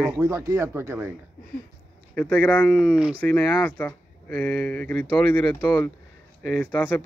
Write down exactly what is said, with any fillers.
Lo cuido aquí a todo el que venga. Este gran cineasta, eh, escritor y director, eh, está